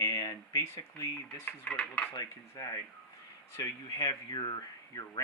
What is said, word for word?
And basically, this is what it looks like inside. So you have your your